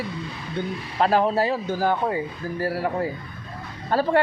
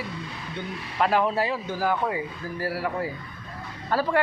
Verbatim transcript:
Dun, panahon na yun, doon ako eh. Doon din ako eh. Ano pa